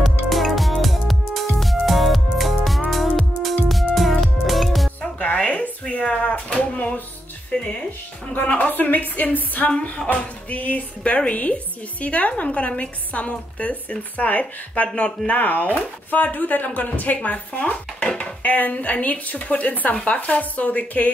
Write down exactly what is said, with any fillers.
So guys, we are almost finished. I'm gonna also mix in some of these berries. You see them? I'm gonna mix some of this inside, but not now. Before I do that, I'm gonna take my fork and I need to put in some butter so the cake